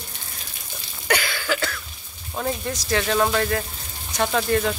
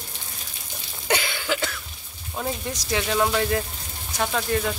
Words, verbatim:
অনেক বৃষ্টি, এর জন্য আমরা এই যে ছাতা দিয়ে যাচ্ছি।